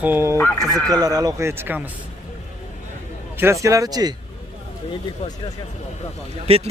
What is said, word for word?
Xo'p, qiziqlar aloqaga chiqamiz. Kraskalarini-chi? ellik foiz kraskasi bor, propaganda.